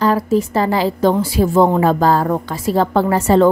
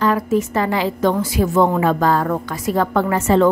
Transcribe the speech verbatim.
artista na itong si Vong Navarro kasi kapag nasa loob